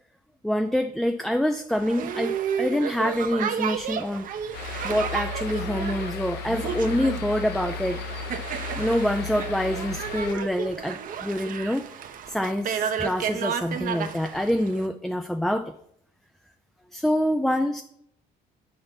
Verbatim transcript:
wanted, like I was coming, i i didn't have any information on what actually hormones were. I've only heard about it, you know, once or twice in school, where like I, during, you know, Pero science de los que classes or no hacen something like nada. that. I didn't knew enough about it. So once